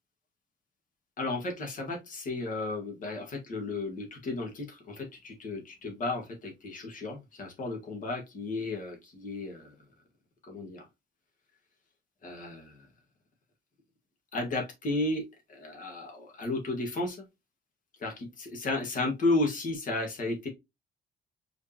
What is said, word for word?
Alors en fait, la savate, c'est euh, bah, en fait le, le- le- tout est dans le titre. En fait, tu te, tu te bats en fait avec tes chaussures. C'est un sport de combat qui est euh, qui est euh, comment dire euh, adapté à, à l'autodéfense. C'est-à-dire qu'il- c'est un, c'est un peu aussi ça, ça a été